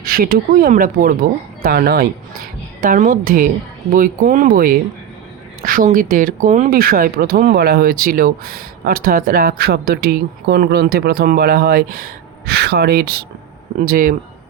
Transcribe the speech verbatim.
সেটুকুই আমরা পড়ব তা নয়। তার মধ্যে বই কোন বইয়ে সঙ্গীতের কোন বিষয় প্রথম বলা হয়েছিল, অর্থাৎ রাগ শব্দটি কোন গ্রন্থে প্রথম বলা হয়, স্বরের যে